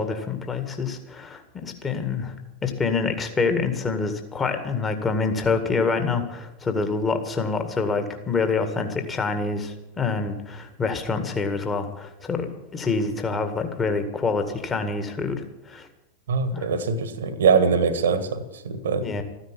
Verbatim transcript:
different places. It's been it's been an experience, and there's quite, and like I'm in Tokyo right now, so there's lots and lots of like really authentic Chinese and restaurants here as well. So it's easy to have like really quality Chinese food. Oh, okay, that's interesting. Yeah, I mean that makes sense, obviously, but Yeah.